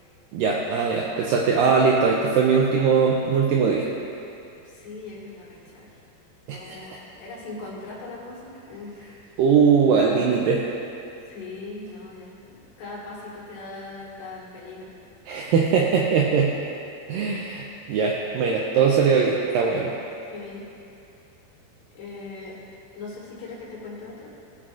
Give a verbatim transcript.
Ya, ah, ya. Pensaste, ah, listo, este fue mi último, mi último día. Sí, yo quería pensar. Como, era sin contrato la cosa. Mm. Uh, al límite. Sí, no, ya. Cada pasito que da está en peligro. Ya, mira, todo salió bien, está bueno. Sí. Eh, no sé si quieres que te cuente otra.